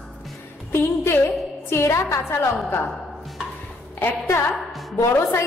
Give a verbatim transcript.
তিনটে চেরা কাঁচা লঙ্কা, একটা বড় সাইজ